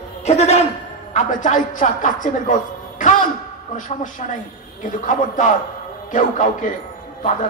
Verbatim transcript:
খেতে দেন, আপনার যা ইচ্ছা কাচ্চেমের গোস খান, কোনো সমস্যা নেই, কিন্তু খবরদার কেউ কাউকে বাধা